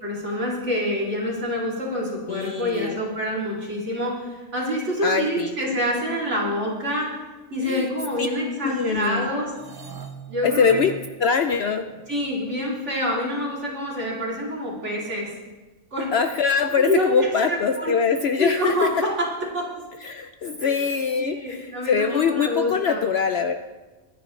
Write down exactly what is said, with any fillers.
Personas que ya no están a gusto con su cuerpo, ya se Sí. operan muchísimo. ¿Has visto esos Ay, peelings sí. que se hacen en la boca y se ven como bien Sí. exagerados? Yo Ay, se creo ve muy que extraño. sí, bien feo. A mí no me gusta cómo se ve, parecen como peces. Con Ajá, parece lo como que se patos, te iba a ponen decir yo. sí, como patos. Sí, Sí, a mí se ve muy tampoco muy me poco gusta. natural, la ver